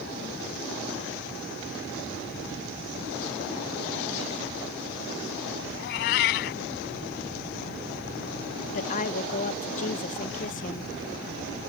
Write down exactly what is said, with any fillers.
But I will go up to Jesus and kiss him.